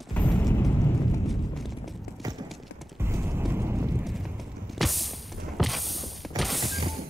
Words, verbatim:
(no speech)